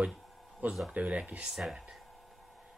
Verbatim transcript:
hogy hozzak tőle egy kis szelet.